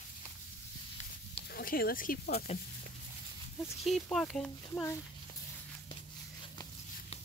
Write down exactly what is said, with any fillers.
Okay, let's keep walking. Let's keep walking. Come on.